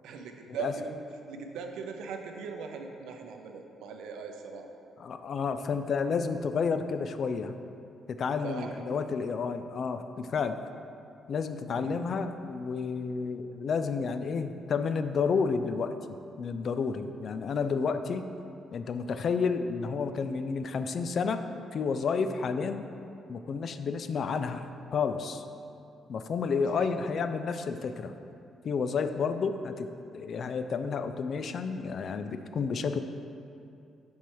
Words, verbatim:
لقدام. للاسف. لقدام كده في حاجات كتير ما حن... ما حنعملها مع الاي اي الصراحه. اه، فانت لازم تغير كده شويه، تتعلم صح. الادوات الاي اي. اه بالفعل لازم تتعلمها، ولازم يعني ايه، ده من الضروري دلوقتي، من الضروري. يعني انا دلوقتي، انت متخيل ان هو كان من من خمسين سنة في وظائف حاليا ما كناش بنسمع عنها خالص. مفهوم الاي اي صح. هيعمل نفس الفكرة. في وظائف برضه هتت... هتعملها اوتوميشن، يعني بتكون بشكل